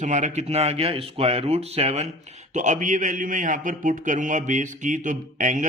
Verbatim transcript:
तुम्हारा कितना आ गया, स्क्वायर रूट सेवन। तो अब ये वैल्यू मैं यहाँ पर पुट करूंगा बेस की, तो एंगल